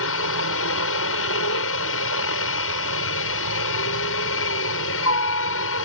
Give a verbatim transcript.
(no speech)